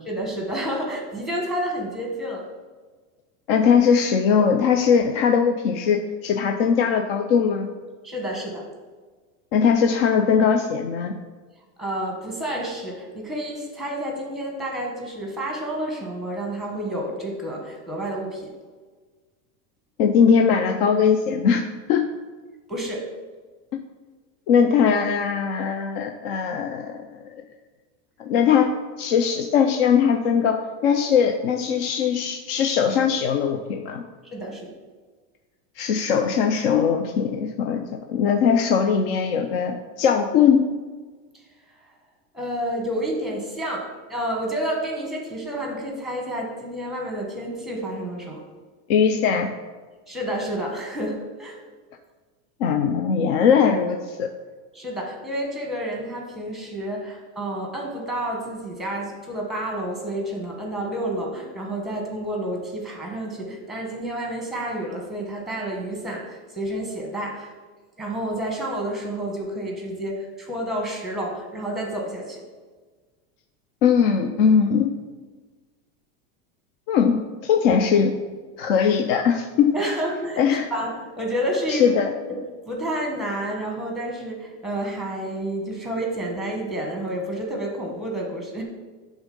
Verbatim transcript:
是的，是的，已经猜得很接近了。那它是使用，它是它的物品是使它增加了高度吗？是的，是的。那它是穿了增高鞋吗？呃，不算是，你可以猜一下今天大概就是发生了什么，让它会有这个额外的物品。那今天买了高跟鞋吗？不是。那它呃，那它是是算是让它增高，那是那是是是手上使用的物品吗？是的，是的。是手上使用物品，说了就，那他手里面有个教棍，呃，有一点像，呃，我觉得给你一些提示的话，你可以猜一下今天外面的天气发生了什么。雨伞。是的，是的。啊，原来如此。是的，因为这个人他平时嗯摁不到自己家住的八楼，所以只能摁到六楼，然后再通过楼梯爬上去。但是今天外面下雨了，所以他带了雨伞随身携带，然后在上楼的时候就可以直接戳到十楼，然后再走下去。嗯嗯嗯，听起来是合理的。啊，我觉得是一是的。不太难，然后但是呃还就稍微简单一点，然后也不是特别恐怖的故事。